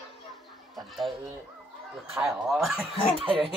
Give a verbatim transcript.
Tận tới khai họ